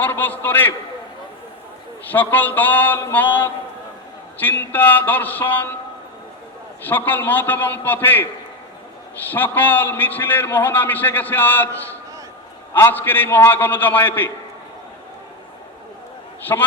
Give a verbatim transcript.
সর্বস্তরে সকল দল মত চিন্তা দর্শন সকল মত এবং পথে সকল মিছিলের মোহনা মিশে গেছে আজ আজকের এই মহা গণজমায়েতে।